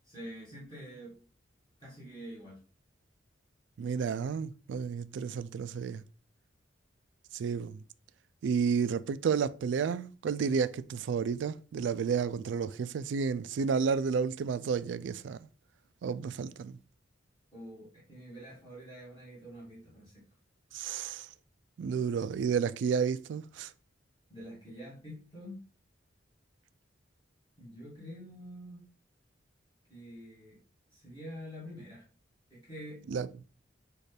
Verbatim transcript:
se siente casi que igual. Mira, ¿eh? Oye, qué interesante la serie. Sí. Po. Y respecto de las peleas, ¿cuál dirías que es tu favorita de la pelea contra los jefes? Sin, sin hablar de las últimas dos, ya que esas aún me faltan. O es que mi pelea favorita es una que tú no has visto, Francisco. Duro. ¿Y de las que ya he visto? De las que ya has visto, yo creo que sería la primera. Es que La,